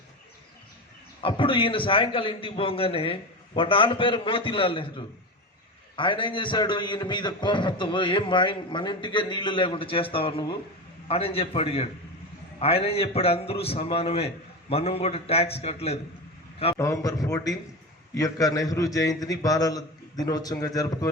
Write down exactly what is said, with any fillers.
అప్పుడు ఈయన సాయంకాలం ఇంటికి పోగానే వాడు నాన్న పేరు మోతీలాల్ నెహ్రూ. ఆయన ఏం చేశాడు, ఈయన మీద కోపంతో ఏం మా మన ఇంటికే నీళ్లు లేకుండా చేస్తావా నువ్వు అని చెప్పి అడిగాడు. ఆయన ఏం చెప్పాడు, అందరూ సమానమే, మనం కూడా ట్యాక్స్ కట్టలేదు. నవంబర్ ఫోర్టీన్త్ ఈ యొక్క నెహ్రూ జయంతిని బాలల దినోత్సవంగా జరుపుకొని